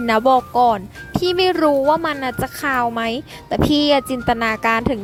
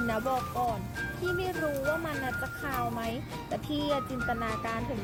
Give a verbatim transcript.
นะบอกก่อนพี่ไม่รู้ว่ามันจะคาวไหมแต่พี่จินตนาการถึง